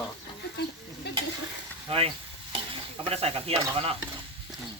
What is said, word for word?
เฮ้ยเขาไม่ได้ใส่กระเทียมหรอกเนาะ